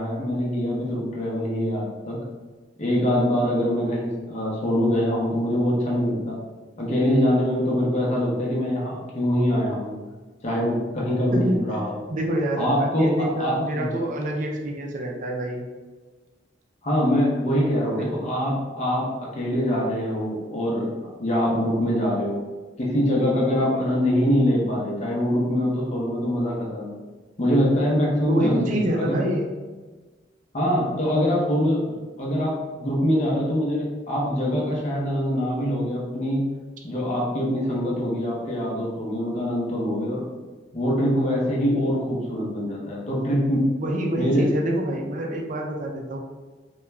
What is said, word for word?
मैंने किया भी जरूर ट्रैवल ये आज तक। एक आध बार अगर मैं कहीं सोलो गया हूँ तो मुझे वो अच्छा नहीं लगता। अकेले जाने में तो मेरे को ऐसा लगता है कि मैं यहाँ क्यों ही आया हूँ, चाहे वो कहीं का भी ट्रिप रहा। देखो यार, आपको अकेले आ, का आप मेरा तो अलग ही एक्सपीरियंस रहता है भाई। हाँ, मैं वही कह रहा हूँ। देखो, आप आप अकेले जा रहे हो और या आप ग्रुप में जा रहे हो, किसी जगह का अगर आप आनंद ही नहीं ले पा रहे, चाहे वो ग्रुप में हो तो सोलो में, तो मजा खत्म है। मुझे लगता है मैक्सिमम वही तो चीज है ना अगर, भाई। हाँ तो अगर आप सोलो, अगर आप ग्रुप में जा रहे हो तो मुझे, आप जगह का शायद आनंद ना भी लोगे, अपनी जो आपकी अपनी संगत होगी, आपके यार दोस्त होंगे, उनका आनंद तो लोगे। और वो ट्रिप वैसे ही और खूबसूरत बन जाता है। तो ट्रिप वही वही मेरे, चीज है। देखो भाई, मतलब एक बात बता देता हूँ।